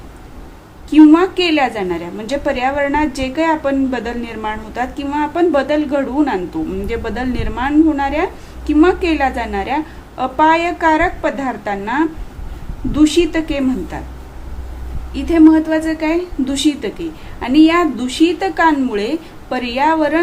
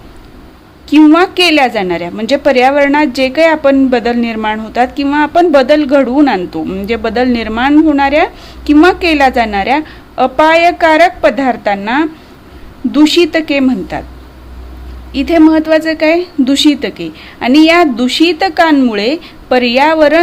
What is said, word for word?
किंवा केल्या जाणाऱ्या, म्हणजे पर्यावरणात जे काही आपण बदल निर्माण होतात किंवा आपण बदल घडवून आणतो, म्हणजे बदल निर्माण होणाऱ्या किंवा केल्या जाणाऱ्या अपायकारक पदार्थांना दूषितके म्हणतात. इथे महत्त्वाचं काय, दूषितके. आणि या दूषितकांमुळे पर्यावरण